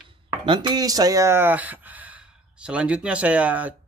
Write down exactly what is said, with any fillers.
Nanti saya selanjutnya saya